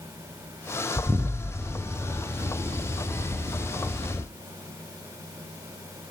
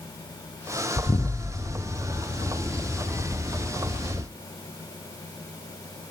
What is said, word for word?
(no speech)